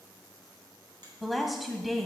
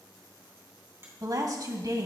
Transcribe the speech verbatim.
The last two days